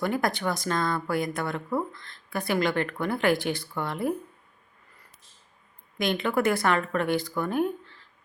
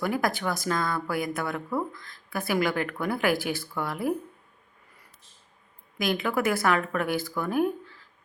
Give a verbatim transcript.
పెట్టుకొని పచ్చివాసన పోయేంత వరకు ఇంకా సిమ్లో పెట్టుకొని ఫ్రై చేసుకోవాలి. దీంట్లో కొద్దిగా సాల్ట్ కూడా వేసుకొని